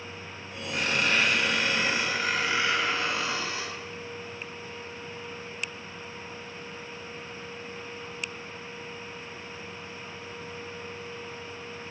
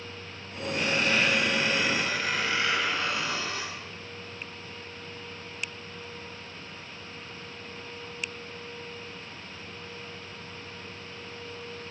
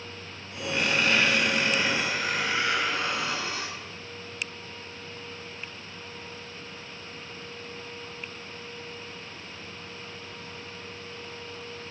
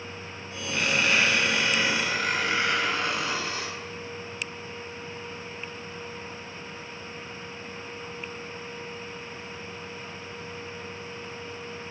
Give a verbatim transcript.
(no speech)